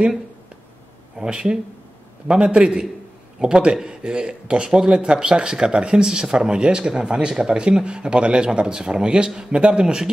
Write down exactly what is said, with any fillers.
Όχι. Πάμε Τρίτη. Οπότε το Spotlight θα ψάξει καταρχήν στις εφαρμογές και θα εμφανίσει καταρχήν αποτελέσματα από τις εφαρμογές. Μετά από τη μουσική